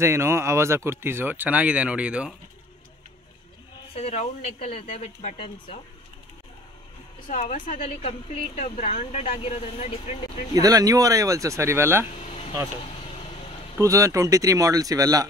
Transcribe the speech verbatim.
ಏನು ಆವಾಜ ಕುರ್ತೀಸು ಚೆನ್ನಾಗಿದೆ ನೋಡಿ ಇದು ಸೊ ರೌಂಡ್ ನೆಕ್ ಅಲ್ಲಿ ಇದೆ with buttons so ಅವಸಾದಲ್ಲಿ complete branded ಆಗಿರೋದ್ರಿಂದ ಡಿಫರೆಂಟ್ ಡಿಫರೆಂಟ್ ಇದೆಲ್ಲ ನ್ಯೂ ಅರೈವಲ್ಸ್ ಸರ್ ಇವೆಲ್ಲ ಹಾ sir two thousand twenty-three models ಇವೆಲ್ಲ